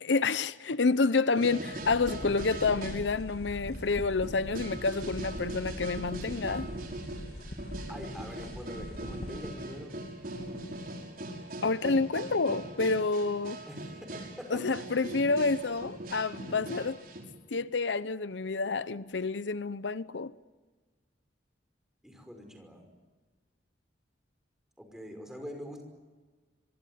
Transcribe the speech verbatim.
Eh, ay, entonces yo también hago psicología toda mi vida, no me friego los años y me caso con una persona que me mantenga. Ay, a ver, encuéntrale que te mantenga primero. Ahorita lo encuentro, pero... O sea, prefiero eso a pasar siete años de mi vida infeliz en un banco. Híjole, chava. Ok, o sea, güey, me gusta.